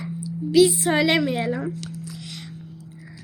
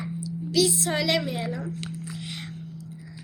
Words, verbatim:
Biz söylemeyelim.